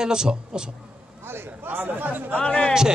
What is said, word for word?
Eh, lo so, lo so. Ale, Ale.